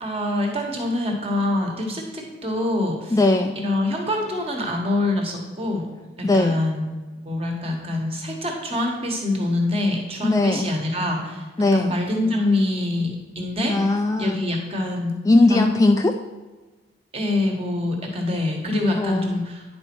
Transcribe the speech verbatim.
아 일단 저는 약간 립스틱도 네. 이런 형광톤은 안 어울렸었고 네. 약간 뭐랄까 약간 살짝 주황빛은 도는데 주황빛이 네. 아니라 약간 네. 말린 장미인데 아. 여기 약간 인디안 핑크? 예 뭐 약간 네 그리고 약간 좀 어.